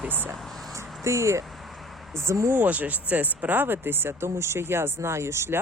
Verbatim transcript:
Ти зможеш це справитися, тому що я знаю шлях.